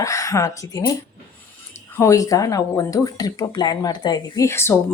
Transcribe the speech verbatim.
ಹಾಕಿದ್ದೀನಿ. ಹೋ ಈಗ ನಾವು ಒಂದು ಟ್ರಿಪ್ ಪ್ಲ್ಯಾನ್ ಮಾಡ್ತಾ ಇದ್ದೀವಿ. ಸೊ